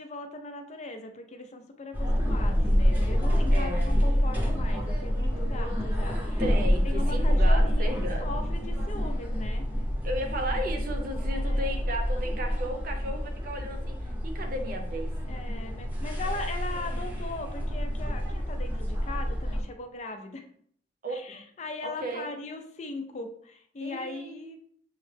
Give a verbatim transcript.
de volta na natureza, porque eles são super acostumados, né? Mesmo assim, gato se comporta mais, eu tenho muito gato já. Tem, tem cinco gatos, seis gatos. Sofre de ciúmes, né? Eu ia falar isso, se tu tem gato ou tem cachorro, o cachorro vai ficar olhando assim, e cadê minha vez? É, mas ela, ela adotou, porque quem tá dentro de casa também chegou grávida. Oh, aí ela okay. pariu cinco. E hum. aí